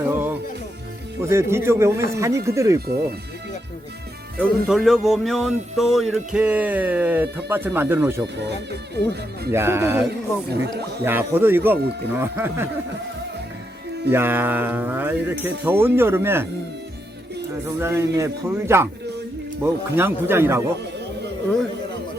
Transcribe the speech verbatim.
보세요. 뒤쪽에 보면 산이 그대로 있고 여기 돌려보면 또 이렇게 텃밭을 만들어 놓으셨고 야, 야 포도 이거 하고 있구나. 야 이렇게 더운 여름에 송장님의 풀장 뭐 그냥 부장이라고?